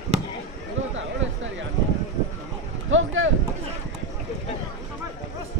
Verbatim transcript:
Tog